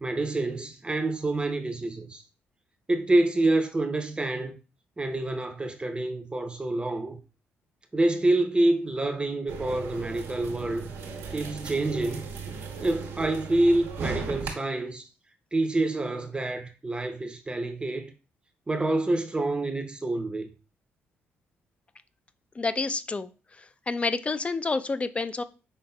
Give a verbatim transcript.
medicines, and so many diseases. It takes years to understand, and even after studying for so long, they still keep learning because the medical world keeps changing. If I feel medical science teaches us that life is delicate but also strong in its own way. That is true. And medical science also depends on